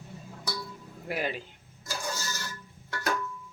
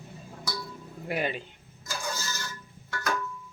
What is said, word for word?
ready.